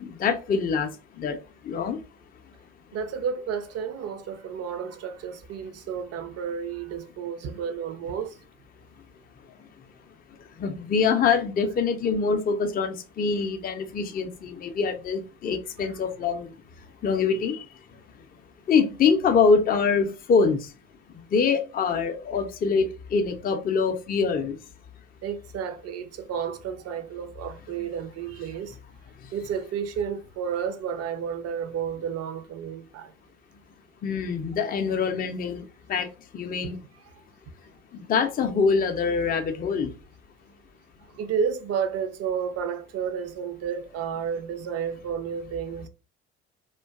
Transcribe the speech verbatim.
that will last that long? That's a good question. Most of our modern structures feel so temporary, disposable almost. We are definitely more focused on speed and efficiency, maybe at the expense of long longevity. Hey, think about our phones. They are obsolete in a couple of years. Exactly. It's a constant cycle of upgrade and replace. It's efficient for us, but I wonder about the long term impact. Hmm, the environmental impact, you mean? That's a whole other rabbit hole. It is, but it's all connected, isn't it? Our desire for new things.